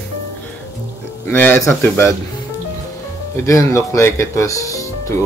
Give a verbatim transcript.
Yeah, it's not too bad. It didn't look like it was too